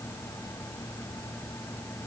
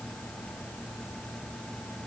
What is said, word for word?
(no speech)